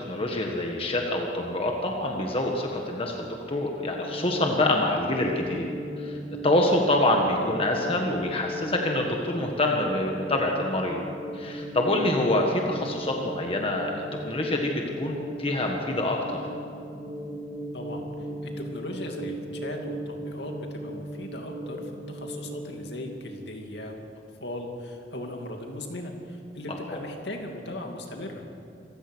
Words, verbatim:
التكنولوجيا زي الشات أو التطبيقات طبعًا بيزوّد ثقة الناس في الدكتور، يعني خصوصًا بقى مع الجيل الجديد. التواصل طبعًا بيكون أسهل وبيحسّسك إن الدكتور مهتم بمتابعة المريض. طب قُل لي هو في تخصصات معيّنة التكنولوجيا دي بتكون فيها مفيدة أكتر؟ طبعا التكنولوجيا زي الشات والتطبيقات بتبقى مفيدة أكتر في التخصصات اللي زي الجلدية والأطفال أو الأمراض المزمنة اللي بتبقى صح. محتاجة متابعة مستمرة.